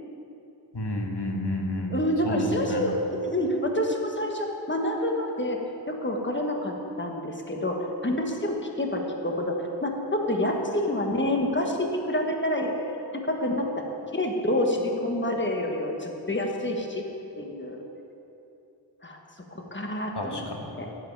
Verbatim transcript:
うんうんうんうん。うん、だから最初、そうですね。うんうん、私も最初学ぶまでよくわからなかったんですけど、話を聞けば聞くほど、まあ、ちょっと家賃はね、昔に比べたら高くなったけど、シリコンバレーよりはずっと安いしっていう、あ、そこかと思っ確かに。て。